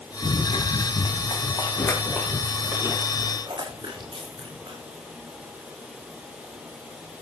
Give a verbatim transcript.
(no speech)